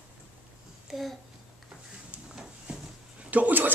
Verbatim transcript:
Được. Trời ơi,